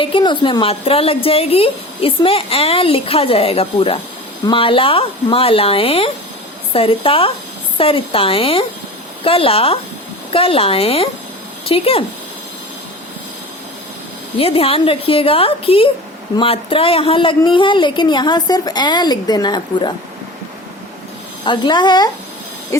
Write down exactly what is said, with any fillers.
लेकिन उसमें मात्रा लग जाएगी, इसमें ए लिखा जाएगा पूरा। माला मालाएं, सरिता सरिताएं, कला कलाएं। ठीक है, ये ध्यान रखिएगा कि मात्रा यहाँ लगनी है, लेकिन यहाँ सिर्फ ए लिख देना है पूरा। अगला है